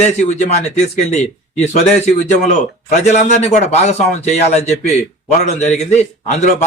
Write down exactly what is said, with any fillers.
స్వదేశీ ఉద్యమాన్ని తీసుకెళ్లి ఈ స్వదేశీ ఉద్యమంలో ప్రజలందరినీ కూడా భాగస్వామ్యం చేయాలని చెప్పి కోరడం జరిగింది. అందులో